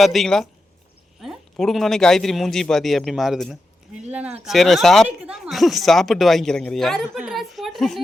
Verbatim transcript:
பார்த்தீங்களா புடுங்கனோடனே காயத்ரி மூஞ்சி பாத்தி எப்படி மாறுதுன்னு. சரி சாப்பிட்டு வாங்கிக்கிறேங்கறியா?